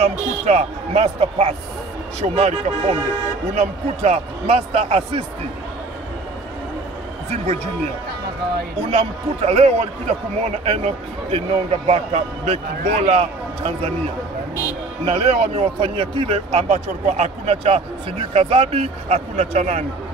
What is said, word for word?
Unamkuta Master Pass Shomari Kapombe, unamkuta Master Assist Zimbwe Junior, unamkuta leo walikuja kumuona Enoch Enonga Baka beki bola Tanzania, na leo wamewafanyia kile ambacho walikuwa hakuna cha sijui Kazadi, hakuna cha nani.